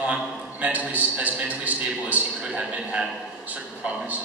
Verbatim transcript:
Not mentally as mentally stable as he could have been had certain prognosis.